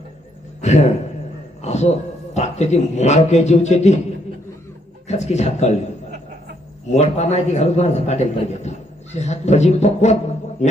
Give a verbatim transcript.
असं ताकदीची मारके जीवचे ती खचकी हात काढली मोठपा माहिती घालून माझा काटेल पण घेतो म्हणजे पक्व